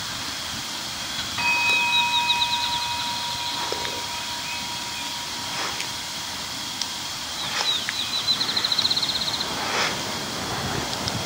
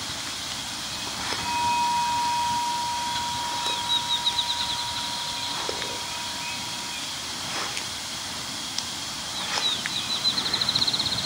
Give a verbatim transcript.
(no speech)